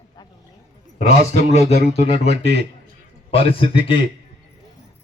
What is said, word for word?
రాష్ట్రంలో జరుగుతున్నటువంటి పరిస్థితికి